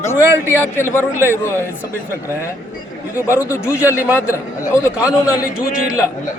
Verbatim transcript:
ಡುಯಾಲಿಟಿ ಆಕ್ಟಲ್ಲಿ ಬರೋದಿಲ್ಲ ಇದು ಸಬ್ ಇನ್ಸ್ಪೆಕ್ಟ್ರೆ, ಇದು ಬರೋದು ಜೂಜಲ್ಲಿ ಮಾತ್ರ. ಹೌದು, ಕಾನೂನಲ್ಲಿ ಜೂಜಿ ಇಲ್ಲ.